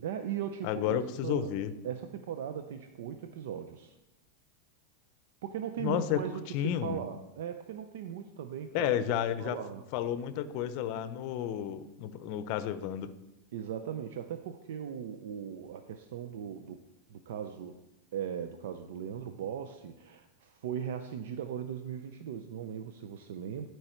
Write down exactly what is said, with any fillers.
É, e eu, tipo, Agora eu preciso essa, ouvir. essa temporada tem, tipo, oito episódios. Porque não tem muito Nossa, é mais o que se curtinho. falar. É, porque não tem muito também o É, que já, se ele já falar. falou muita coisa lá no, no, no caso Evandro. Exatamente, até porque o, o- a questão do, do, do caso é, do caso do Leandro Bossi foi reacendida agora em dois mil e vinte e dois. Não lembro se você lembra,